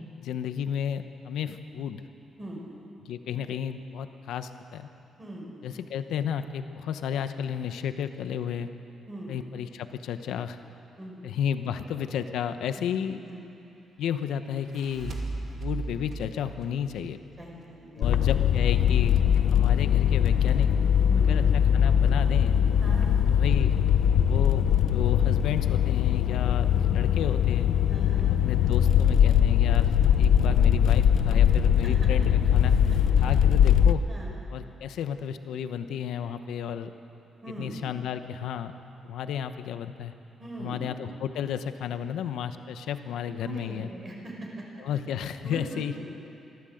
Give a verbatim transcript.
ज़िंदगी में हमें फूड ये कहीं न कहीं बहुत ख़ास होता है। जैसे कहते हैं ना कि बहुत सारे आजकल इनिशिएटिव चले हुए हैं, कहीं परीक्षा पे चर्चा, कहीं बातों पे चर्चा, ऐसे ही ये हो जाता है कि फूड पे भी चर्चा होनी ही चाहिए। और जब क्या है कि हमारे घर के वैज्ञानिक अगर अच्छा खाना बना दें, तो भई वो जो हस्बैंड्स होते हैं या लड़के होते हैं, अपने दोस्तों में कहते हैं कि यार एक बार मेरी वाइफ़ का या फिर मेरी फ्रेंड का खाना खा के तो देखो। और कैसे मतलब स्टोरी बनती है वहाँ पे और इतनी शानदार कि हाँ, हमारे यहाँ पे क्या बनता है, हमारे यहाँ तो होटल जैसा खाना बना था, मास्टर शेफ़ हमारे घर में ही है। और क्या ऐसे ही